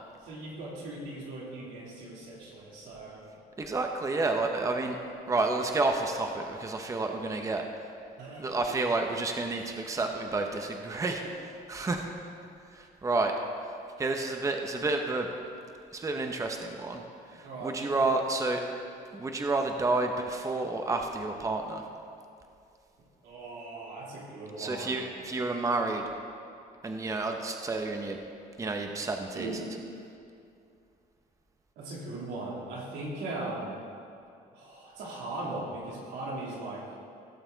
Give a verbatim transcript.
So you've got two things working against you essentially, so... Exactly, yeah, like, I mean, right, well, let's get off this topic because I feel like we're going to get, I feel like we're just going to need to accept that we both disagree. Right, yeah, this is a bit, it's a bit of a, it's a bit of an interesting one. Right. Would you rather, so, would you rather die before or after your partner? Oh, that's a good one. So if you, if you were married, and, you know, I'd say you're in your, you know, your seventies. That's a good one. I think, um, oh, it's a hard one because part of me is like,